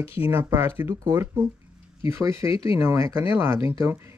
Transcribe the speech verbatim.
Aqui na parte do corpo, que foi feito e não é canelado. Então,